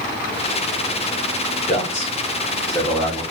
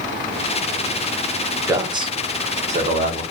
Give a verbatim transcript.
Gas. Sehr largo.